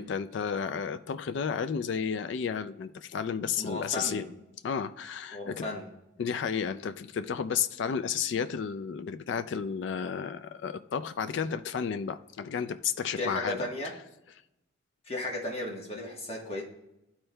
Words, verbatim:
انت انت الطبخ ده علم زي اي علم، انت بتتعلم بس هو الاساسيات. فن. اه. هو لكن فن. دي حقيقة، انت بت- بتاخد بس تتعلم الاساسيات ال- بتاعة ال- آه، الطبخ. بعد كده انت بتفنن بقى، بعد كده انت بتستكشف في مع حاجة حالك. تانية في حاجة تانية بالنسبة لي بحسها كويس